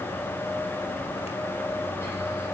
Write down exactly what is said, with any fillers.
(no speech)